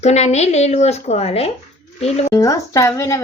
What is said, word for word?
తునని నీళ్ళు పోసుకోవాలి. నీళ్ళు స్టవ్ మీద